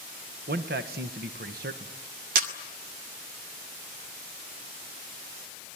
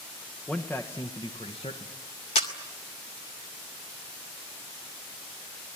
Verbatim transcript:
One fact seems to be pretty certain.